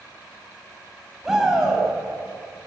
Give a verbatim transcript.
(no speech)